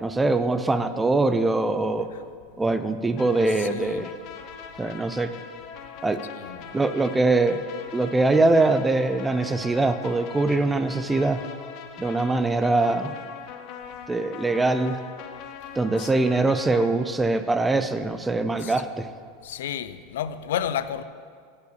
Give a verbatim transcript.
no sé, un orfanatorio o, o algún tipo de, de o sea, no sé, lo, lo que lo que haya de, de la necesidad, poder cubrir una necesidad de una manera de, legal, donde ese dinero se use para eso y no se malgaste. Sí, no, bueno, la,